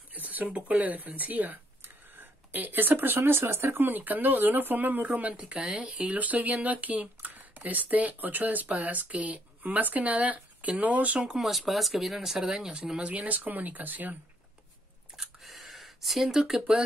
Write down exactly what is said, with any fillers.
Esta es un poco la defensiva. Eh, esta persona se va a estar comunicando de una forma muy romántica, ¿eh? Y lo estoy viendo aquí, este ocho de espadas, que más que nada, que no son como espadas que vienen a hacer daño, sino más bien es comunicación. Siento que puede